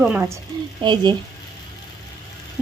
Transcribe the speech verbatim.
মাছ, এই যে